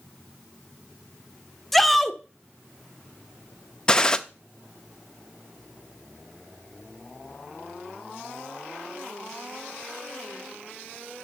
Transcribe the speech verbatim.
(no speech)